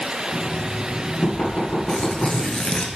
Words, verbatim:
(no speech)